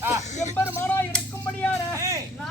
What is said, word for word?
எம்பெருமானா இருக்கும்படியான